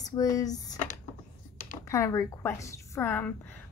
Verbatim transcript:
This was kind of a request from